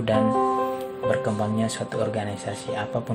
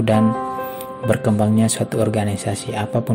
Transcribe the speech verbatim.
dan berkembangnya suatu organisasi apapun